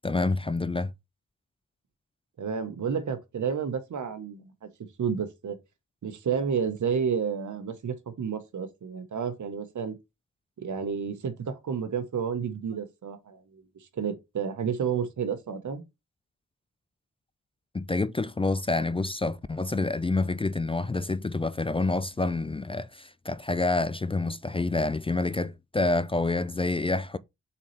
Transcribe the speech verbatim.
تمام الحمد لله. تمام. بقول لك انا كنت دايما بسمع عن حتشبسوت، بس مش فاهم هي ازاي آه، بس جت حكم مصر اصلا. يعني تعرف يعني مثلا، يعني ست تحكم مكان فرعون دي جديده الصراحه، يعني مش كانت آه، حاجه شبه مستحيل اصلا وقتها. انت جبت الخلاصة يعني. بص، في مصر القديمة فكرة ان واحدة ست تبقى فرعون اصلا آه، كانت حاجة شبه مستحيلة. يعني في ملكات آه، قويات زي إياح